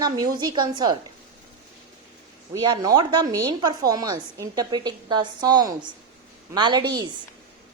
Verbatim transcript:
a music concert. We are not the main performers interpreting the songs, melodies,